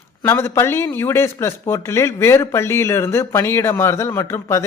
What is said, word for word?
நமது பள்ளியின் யூடேஸ் பிளஸ் போர்ட்டலில் வேறு பள்ளியிலிருந்து பணியிட மாறுதல் மற்றும் பதவி